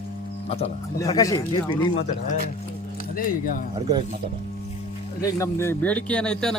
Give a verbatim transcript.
ಮಾತಾಡ ಅದೇ ಈಗ ಅದೇ ಈಗ ನಮ್ದು ಬೇಡಿಕೆ ಏನೈತೆ